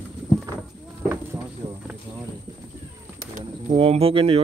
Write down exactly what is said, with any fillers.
Uombo kini yo